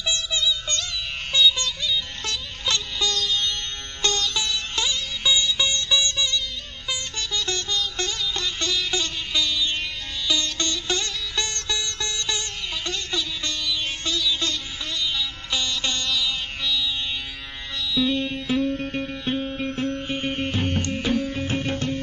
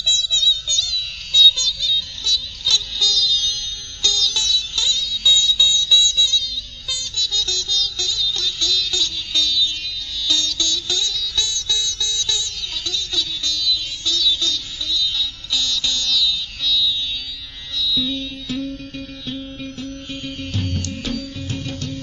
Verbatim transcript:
(no speech)